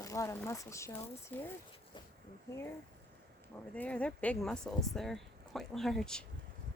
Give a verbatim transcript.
A lot of mussel shells here, and here, over there. They're big mussels. They're quite large.